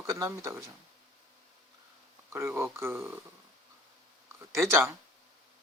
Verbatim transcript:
끝납니다. 그죠? 그리고 그, 그 대장